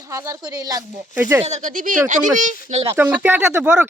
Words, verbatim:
হাজার করে লাগবো। তিন হাজার করে দিবি? দিবি? তোমার পেটটা তো বড়